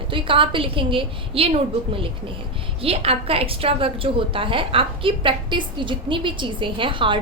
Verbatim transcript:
तो ये कहाँ पे लिखेंगे, ये नोटबुक में लिखने हैं। ये आपका एक्स्ट्रा वर्क जो होता है, आपकी प्रैक्टिस की जितनी भी चीज़ें हैं, हार्ड